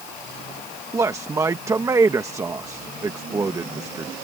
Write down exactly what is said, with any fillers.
Bless my tomato sauce, exploded Mister